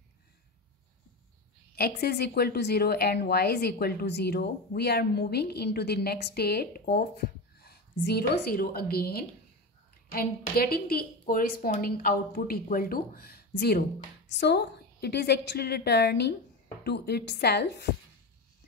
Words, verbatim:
x is equal to zero and y is equal to zero, we are moving into the next state of zero, zero again and getting the corresponding output equal to zero. So it is actually returning to itself.